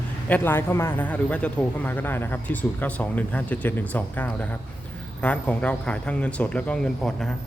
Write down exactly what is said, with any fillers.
แอดไลน์เข้ามานะฮะหรือว่าจะโทรเข้ามาก็ได้นะครับที่ศูนย์ เก้า สอง หนึ่ง ห้า เจ็ด เจ็ด หนึ่ง สอง เก้านะครับร้านของเราขายทั้งเงินสดแล้วก็เงินผ่อนนะฮะ